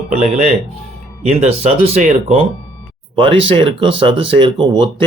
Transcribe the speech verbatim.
பிள்ளைகளே, இந்த சதுசேயருக்கும் பரிசேயருக்கும் சதுசேயருக்கும் ஒத்தே